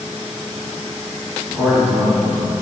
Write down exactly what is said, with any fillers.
Part of